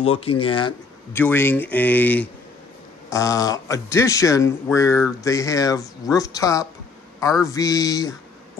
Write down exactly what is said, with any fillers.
looking at doing a uh, addition where they have rooftop R V